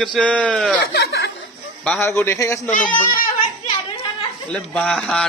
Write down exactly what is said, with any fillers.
बाहागो देखायगासिनो दं। बाहा